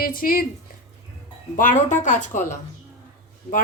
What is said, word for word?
দিয়েছি বারোটা কাঁচকলা।